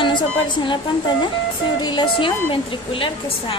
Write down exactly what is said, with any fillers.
Nos aparece en la pantalla fibrilación ventricular que está